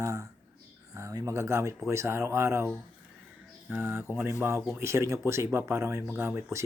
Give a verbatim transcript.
uh, uh, may magagamit po kayo sa araw-araw. Uh, kung halimbawa po i-share nyo po sa iba para may magamit po